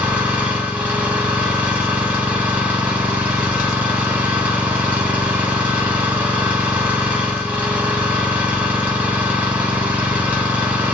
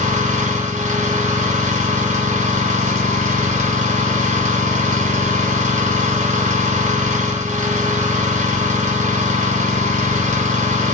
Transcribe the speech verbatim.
(no speech)